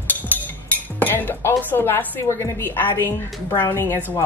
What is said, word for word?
And also lastly, we're going to be adding browning as well.